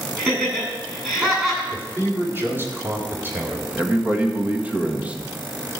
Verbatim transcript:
The fever just caught the town. Everybody believed tourists.